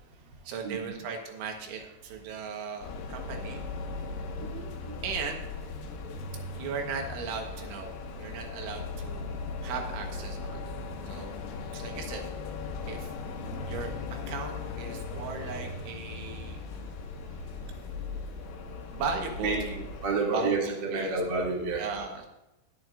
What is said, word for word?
So they will try to match it to the company, and you are not allowed to know. You're not allowed to have access on it. So, just like I said, if your account is more like a valuable, Main valuable, yes, valuable, yes, sentimental value, yeah. uh,